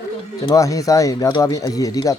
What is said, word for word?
ကျွန်တော်ကဟင်းစားရင်များသွားပြီးအရေးအဓိက